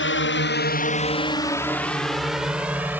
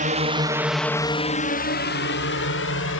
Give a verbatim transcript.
(no speech)